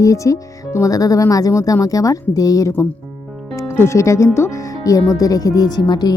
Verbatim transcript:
দিয়েছি, তোমার দাদা তবে মাঝে মধ্যে আমাকে আবার দেয় এরকম। তো সেটা কিন্তু এর মধ্যে রেখে দিয়েছি, মাটির